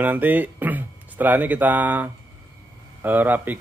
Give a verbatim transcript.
Nanti setelah ini kita uh, rapikan